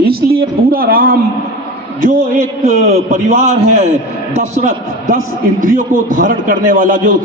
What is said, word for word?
इसलिए पूरा राम जो एक परिवार है, दशरथ, दस इंद्रियों को धारण करने वाला जो